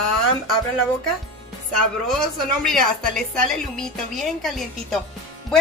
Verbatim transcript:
Um, abran la boca. Sabroso, no, mira, hasta le sale el humito, bien calientito.